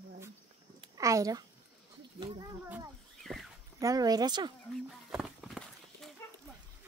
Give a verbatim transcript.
आएर राम्रो भइरहेछ।